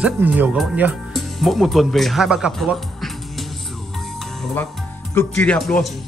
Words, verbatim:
rất nhiều các bạn nhé. Mỗi một tuần về hai ba cặp các bác. Các bác cực kỳ đẹp luôn.